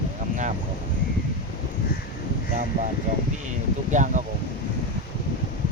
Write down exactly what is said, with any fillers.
งามๆครับตามบ้านสองพี่ทุกอย่างครับผม